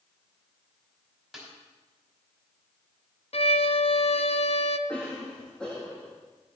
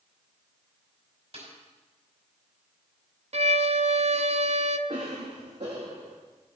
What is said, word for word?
(no speech)